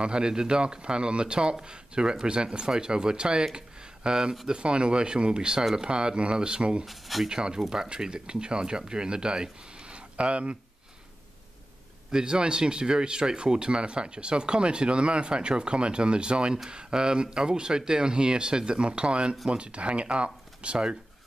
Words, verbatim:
I've added a darker panel on the top to represent the photovoltaic. Um, the final version will be solar powered and will have a small rechargeable battery that can charge up during the day. Um, the design seems to be very straightforward to manufacture. So I've commented on the manufacturer, I've commented on the design. Um, I've also down here said that my client wanted to hang it up, so